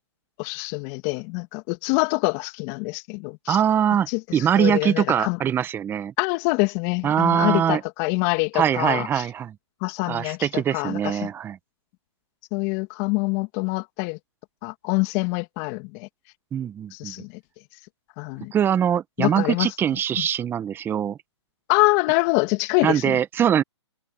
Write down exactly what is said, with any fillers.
おすすめで、なんか器とかが好きなんですけど、あっああ、ちって伊万里そういうなんか焼きとかあかんりますよね。ああ、そうですね。あの、有田あとか伊万里あ、とはいはいか、はいはい。波佐見あ、素焼と敵ですか、なんかそ、ね。はい。そういう窯元もあったりとか、温泉もいっぱいあるんで、うんうんおすすうん。めです。はい。僕、あの、どっか山ありま口すか？県出うん。身なんですよ。ああ、なるほど。じゃ近いなんですね。で、そうなん